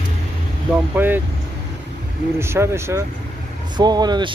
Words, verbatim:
لامپای نور شبشه، فوق العاده